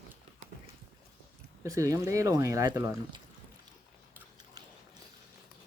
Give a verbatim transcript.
จะซื้อยังได้ลงให้หลายตลอด